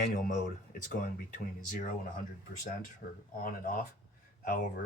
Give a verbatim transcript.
manual mode, it's going between zero and one hundred percent or on and off. However,